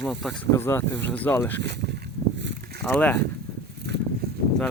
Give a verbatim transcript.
можна так сказати, вже залишки. Але зараз